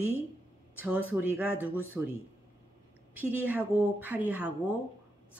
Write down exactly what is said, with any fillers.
이 저 소리가 누구 소리? 피리하고 파리하고